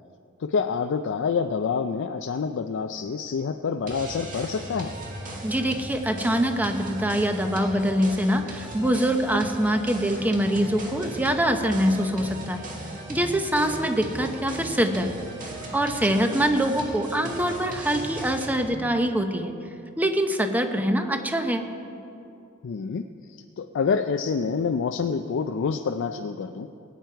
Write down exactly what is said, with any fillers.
तो क्या आर्द्रता या दबाव में अचानक बदलाव से सेहत पर बड़ा असर पड़ सकता है? जी देखिए, अचानक आर्द्रता या दबाव बदलने से ना बुजुर्ग, अस्थमा के, दिल के मरीजों को ज़्यादा असर महसूस हो सकता है, जैसे सांस में दिक्कत या फिर सिर दर्द। और सेहतमंद लोगों को आमतौर पर हल्की असहजता ही होती है, लेकिन सतर्क रहना अच्छा है। हम्म। तो अगर ऐसे में मैं मौसम रिपोर्ट रोज पढ़ना शुरू कर दूं